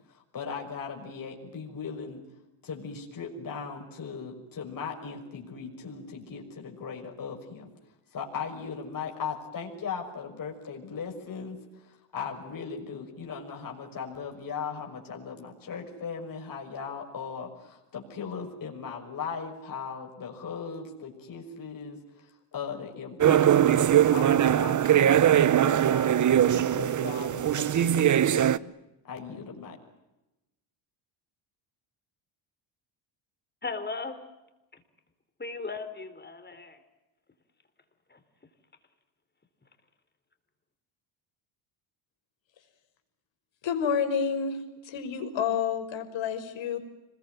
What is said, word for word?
But I gotta be be willing to be stripped down to, to my nth degree too, to get to the greater of him. So I yield the mic. I thank y'all for the birthday blessings. I really do. You don't know how much I love y'all, how much I love my church family, how y'all are the pillars in my life, how the hugs, the kisses, uh, the nueva condición humana creada a imagen de Dios, justicia y santidad. I yield the mic. Hello. We love you, Mother. Good morning to you all. God bless you.